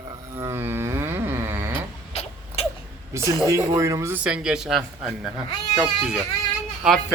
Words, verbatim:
Bizim bingo oyunumuzu sen geç. Heh, anne. Heh. Çok güzel. Aferin.